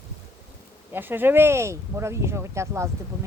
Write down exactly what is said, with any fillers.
Я ще живий, мурав'ї, що хочуть лазити по мені.